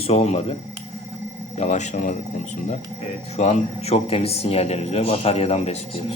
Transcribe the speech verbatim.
olmadı. Yavaşlama konusunda. Evet. Şu an çok temiz sinyallerimiz ve bataryadan besliyoruz.